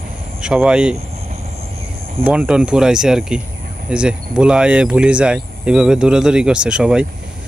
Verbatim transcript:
সবাই বন্টন পুরাইছে আর কি। এই যে ভুলায় ভুলে যায়, এভাবে দৌড়াদৌড়ি করছে সবাই।